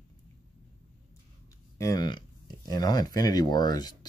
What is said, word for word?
in, you know, Infinity Wars